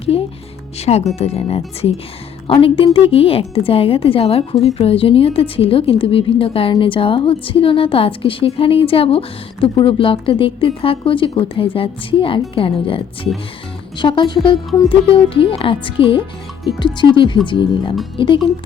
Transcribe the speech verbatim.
সবাইকে স্বাগত জানাচ্ছি। অনেক দিন থেকেই একটা জায়গাতে যাওয়ার খুবই প্রয়োজনীয়তা ছিল, কিন্তু বিভিন্ন কারণে যাওয়া হচ্ছিল না। তো আজকে সেখানেই যাব। তো পুরো ব্লগটা দেখতে থাকো যে কোথায় যাচ্ছি আর কেন যাচ্ছি। সকাল সকাল ঘুম থেকে উঠি আজকে একটু চিড়ে ভিজিয়ে নিলাম। এটা কিন্তু